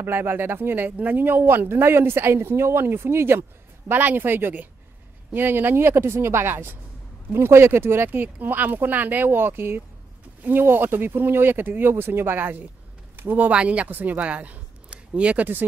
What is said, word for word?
Ablaye Balde daf ñu ne dinañu ñëw woon dina yónni si ay nit ñëw woon ñu fu ñuy jëm balaa ñu fay jógee ñu ne ñu nañu yëkkati suñu bagage bu ñu ko yëkkati rek kii mu am ku naan day woo kii ñu woo oto bi pour mu ñëw yëkkati yóbbu suñu bagage yi bu boobaa ñu ñàkk suñu bagage ñu yëkkati suñu